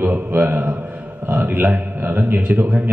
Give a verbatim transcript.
và uh, delay uh, rất nhiều chế độ khác nhau.